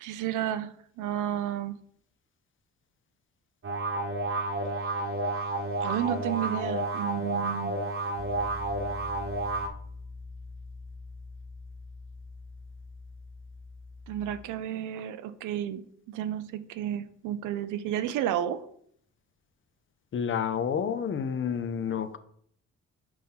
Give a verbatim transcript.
Quisiera... ah, Ay, no tengo idea. Tendrá que haber... Ok, ya no sé qué nunca les dije. ¿Ya dije la O? La O, no.